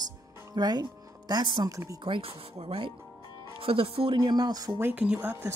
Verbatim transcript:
right? That's something to be grateful for, right? For the food in your mouth, for waking you up this